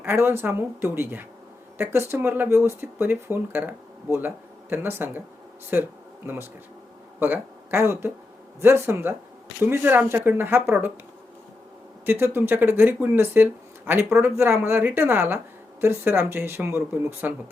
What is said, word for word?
Advance amount तेवढी घ्या. त्या कस्टमरला व्यवस्थितपणे फोन करा, बोला, त्यांना सांगा सर नमस्कार. बघा काय होतं, जर समजा तुम्ही जर आमच्याकडनं हा प्रॉडक्ट तिथं तुमच्याकडे घरी कोणी नसेल आणि प्रॉडक्ट जर आम्हाला रिटर्न आला तर सर आमचे हे शंभर रुपये नुकसान होतं.